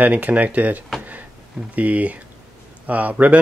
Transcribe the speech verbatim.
and connected the uh, ribbon.